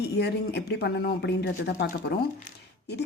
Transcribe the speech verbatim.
Earring எப்படி பண்ணணும் அப்படின்றத தான் பார்க்க போகிறோம். இது